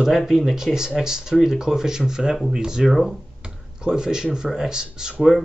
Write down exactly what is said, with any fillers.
So that being the case, x three, the coefficient for that will be zero. Coefficient for x squared